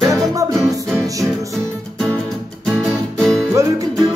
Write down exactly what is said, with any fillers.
Step on my blue suede shoes. Well, you can do